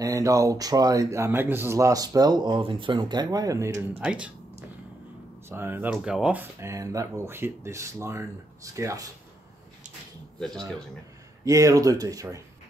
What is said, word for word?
And I'll try uh, Magnus's last spell of Infernal Gateway. I need an eight. So that'll go off, and that will hit this lone scout. That just so, kills him, yeah? Yeah, it'll do D three.